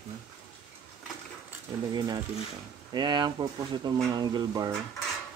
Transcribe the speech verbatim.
Ilagay natin ito. Kaya ang purpose itong mga angle bar,